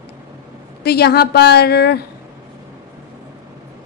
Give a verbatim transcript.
तो यहाँ पर